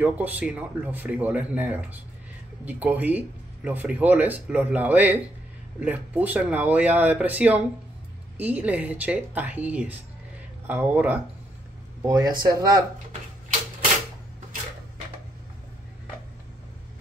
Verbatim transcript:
Yo cocino los frijoles negros. Y cogí los frijoles, los lavé, les puse en la olla de presión y les eché ajíes. Ahora voy a cerrar